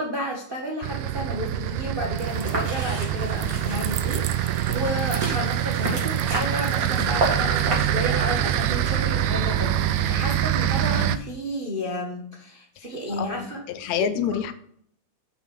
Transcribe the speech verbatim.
بقى اشتغل لحد مثلا ما جوزي يجي، وبعد كده نتغدى، بعد كده بقى مش هنعمل ايه، وهنخرج ناكل حاجه مثلا بقى نقعد شويه او مثلا نشوف الكلام ده. حاسه ان طبعا في في يعني اه عارفه. الحياة دي مريحة.